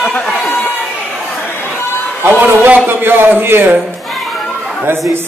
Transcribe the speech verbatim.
I want to welcome y'all here as he